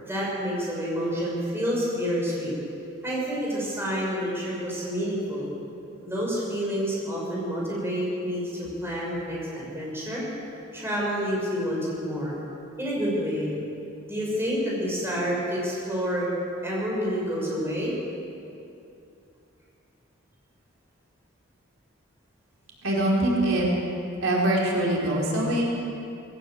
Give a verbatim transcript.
That mix of emotion feels bittersweet. I think it's a sign the trip was meaningful. Those feelings often motivate me to plan the next adventure. Travel leaves you wanting more. In a good way. Do you think the desire to explore ever really goes away? I don't think it ever truly goes away.